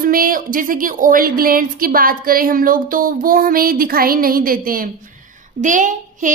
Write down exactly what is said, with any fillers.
में जैसे कि ऑयल ग्लैंड्स की बात करें हम लोग तो वो हमें दिखाई नहीं देते हैं। दे